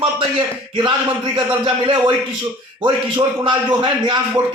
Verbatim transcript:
मत नहीं है कि राज्य मंत्री का दर्जा मिले। वही किशोर वही किशोर कुणाल जो है न्यास बोर्ड